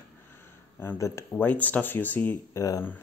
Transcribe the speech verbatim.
Uh, that white stuff you see um,